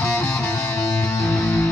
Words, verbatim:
(no speech)